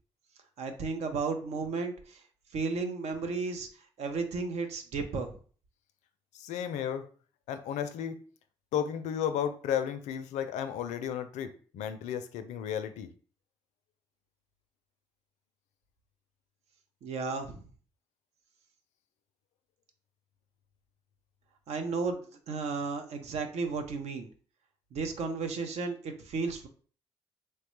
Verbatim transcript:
I think about moment, feeling, memories, everything hits deeper. Same here. And honestly, talking to you about traveling feels like I'm already on a trip, mentally escaping reality. Yeah, I know uh, exactly what you mean. This conversation, it feels